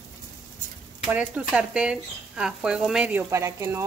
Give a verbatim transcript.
Pones tu sartén a fuego medio para que no